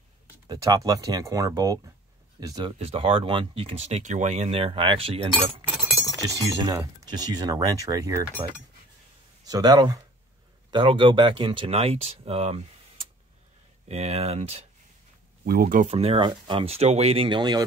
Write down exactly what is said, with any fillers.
The top left-hand corner bolt is the is the hard one. You can snake your way in there. I actually ended up just using a just using a wrench right here, but so that'll that'll go back in tonight, um, and we will go from there. I, I'm still waiting. The only other